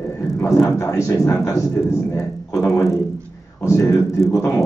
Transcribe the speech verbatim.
まあ、参加一緒に参加してですね、子どもに教えるっていうことも